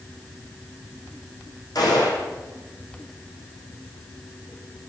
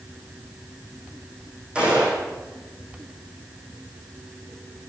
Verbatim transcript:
(no speech)